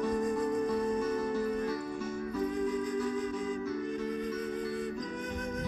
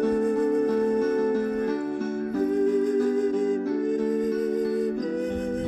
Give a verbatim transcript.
(no speech)